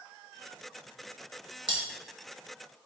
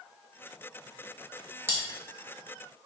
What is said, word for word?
(no speech)